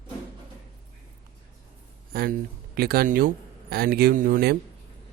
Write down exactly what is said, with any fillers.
and click on new and give new name.